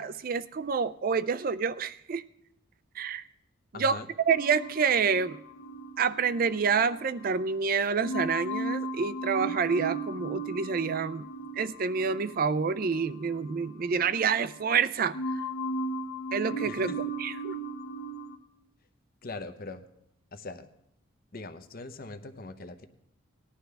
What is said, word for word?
Si es como o ella soy yo. Yo Ajá. creería que aprendería a enfrentar mi miedo a las arañas y trabajaría como utilizaría este miedo a mi favor y me, me- me llenaría de fuerza. Es lo que creo que Claro, pero, o sea, digamos, tú en ese momento como que la tienes.